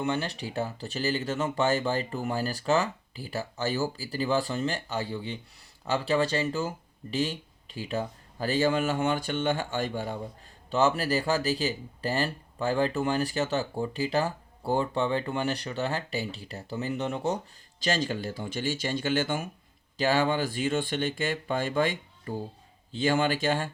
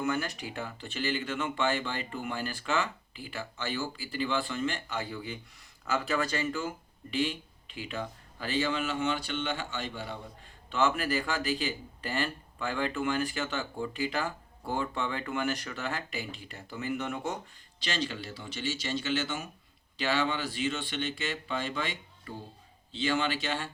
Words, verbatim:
Minus theta. तो चलिए लिख देता हूँ पाई बाई टू माइनस का थीटा। आई होप इतनी बात समझ में आ गई होगी। अब क्या बचा इंटू डी थीटा। अरे क्या मतलब हमारा चल रहा है आई बराबर, तो आपने देखा, देखिए ten pi by two minus क्या होता है cot theta, coat pi by two minus होता है टेन थीटा। तो मैं इन दोनों को चेंज कर लेता हूँ। चलिए चेंज कर लेता हूँ। क्या है हमारा जीरो से लेके पाई बाई टू, ये हमारा क्या है